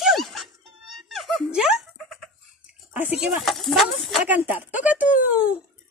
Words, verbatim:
¿Ya? Así que va, vamos a cantar. Toca tú.